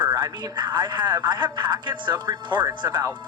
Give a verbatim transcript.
I mean, I have I have packets of reports about